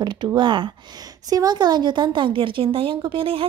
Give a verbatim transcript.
berdua. Simak kelanjutan takdir cinta yang kupilih